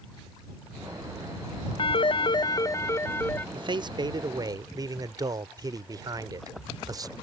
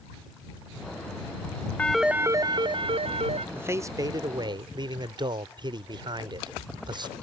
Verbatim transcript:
The face faded away, leaving a dull pity behind it. A